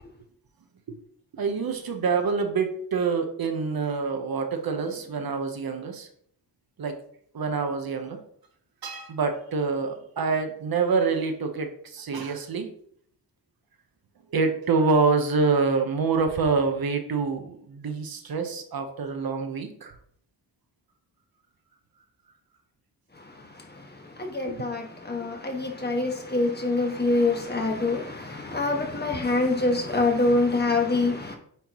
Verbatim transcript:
I used to dabble a bit uh, in uh, watercolors when I was youngest, like when I was younger, but uh, I never really took it seriously. It was uh, more of a way to de stress after a long week. I get that. Uh, I tried sketching a few years ago, uh, but my hands just uh, don't have the